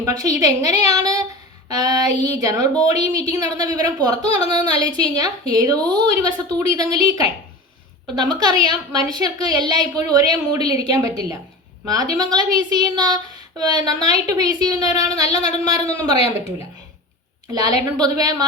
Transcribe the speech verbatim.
പക്ഷെ ഇതെങ്ങനെയാണ് ഈ ജനറൽ ബോഡി മീറ്റിംഗ് നടന്ന വിവരം പുറത്തു നടന്നതെന്ന് ആലോചിച്ച് കഴിഞ്ഞാൽ ഏതോ ഒരു വശത്തൂടി ഇതങ്ങ് ലീക്കായി. അപ്പം നമുക്കറിയാം മനുഷ്യർക്ക് എല്ലാം ഇപ്പോഴും ഒരേ മൂഡിലിരിക്കാൻ പറ്റില്ല. മാധ്യമങ്ങളെ ഫേസ് ചെയ്യുന്ന നന്നായിട്ട് ഫേസ് ചെയ്യുന്നവരാണ് നല്ല നടന്മാരെന്നൊന്നും പറയാൻ പറ്റില്ല. ലാലേട്ടൻ പൊതുവെ